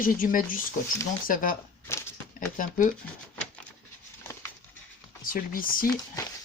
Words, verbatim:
J'ai dû mettre du scotch, donc ça va être un peu celui-ci.